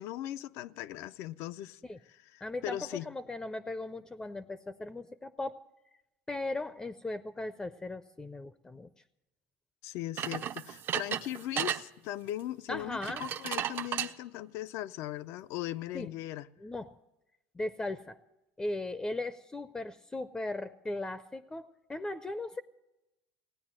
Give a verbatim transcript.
no me hizo tanta gracia, entonces, Sí, a mí pero tampoco sí. como que no me pegó mucho cuando empezó a hacer música pop, pero en su época de salsero sí me gusta mucho. Sí, es cierto. Frankie Ruiz también, si no me Ajá, equivoco, él también es cantante de salsa, ¿verdad? O de sí, merenguera. no, de salsa. Eh, él es súper, súper clásico. Es más, yo no sé